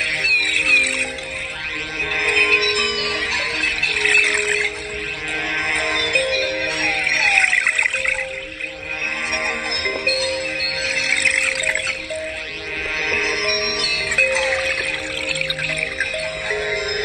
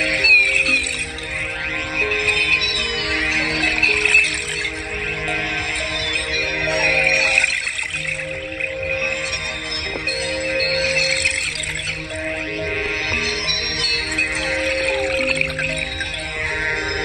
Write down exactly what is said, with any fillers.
(no speech)